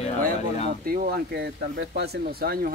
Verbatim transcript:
Pues por motivo, aunque tal vez pasen los años,